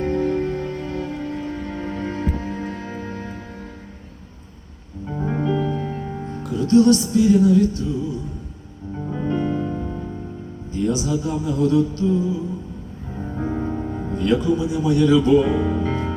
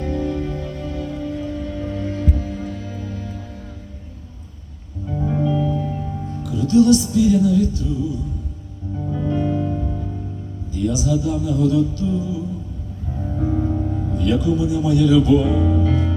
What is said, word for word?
Крутилась піря на вітру, і я згадав нагоду ту, в яку мене моя любов